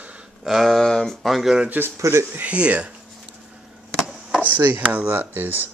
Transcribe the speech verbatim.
Um, I'm going to just put it here. See how that is.